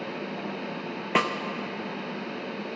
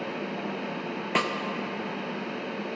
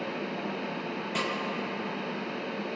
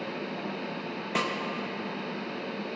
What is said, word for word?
(no speech)